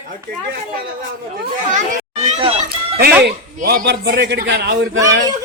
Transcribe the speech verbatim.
ಏ ವಾಪಸ್ ಬರ್ರಿ ಕಡೆ ಕಾಲ ಅವ್ರ